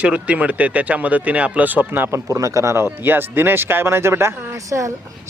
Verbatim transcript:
वृत्ती मिळते त्याच्या मदतीने आपलं स्वप्न आपण पूर्ण करणार आहोत. यस दिनेश, काय बनायचं बेटा?